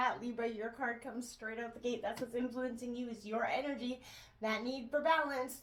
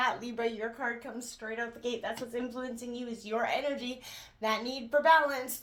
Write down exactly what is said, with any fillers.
Libra, your card comes straight out the gate. That's what's influencing you, is your energy, that need for balance.